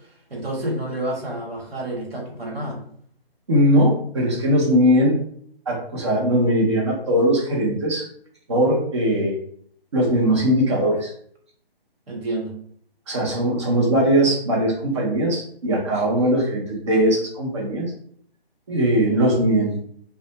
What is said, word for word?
Entonces no le vas a bajar el estatus para nada. No, pero es que nos miden, a- o sea, nos medirían a todos los gerentes por eh, los mismos indicadores. Entiendo. O sea, son- somos varias, varias compañías y a cada uno de los gerentes de esas compañías eh, los miden